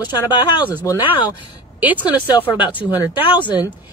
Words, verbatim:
was trying to buy houses. Well, now it's going to sell for about two hundred thousand dollars.